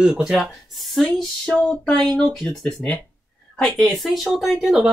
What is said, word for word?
こちら、水晶体の記述ですね。はい、えー、水晶体というのは、